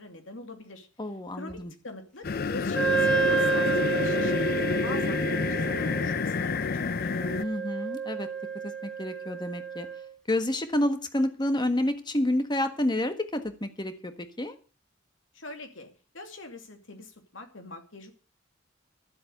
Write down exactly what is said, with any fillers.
neden olabilir. O! Kronik Anladım. tıkanıklık göz çıkmasının hassasiyeti şişkinlik ve bazen kalıcı zarar oluşmasına yol açabilir. Hı hı. Evet, dikkat etmek gerekiyor demek ki. Gözyaşı kanalı tıkanıklığını önlemek için günlük hayatta nelere dikkat etmek gerekiyor peki? Şöyle ki göz çevresini temiz tutmak ve makyajı